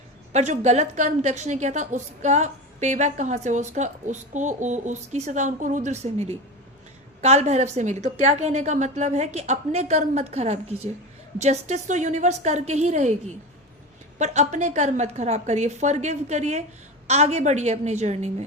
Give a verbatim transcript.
पर जो गलत कर्म दक्ष ने किया था उसका पेबैक कहाँ से, उसका उसको उसकी सजा उनको रुद्र से मिली, काल भैरव से मिली। तो क्या कहने का मतलब है कि अपने कर्म मत खराब कीजिए। जस्टिस तो यूनिवर्स करके ही रहेगी, पर अपने कर्म मत खराब करिए, फॉरगिव करिए, आगे बढ़िए अपनी जर्नी में।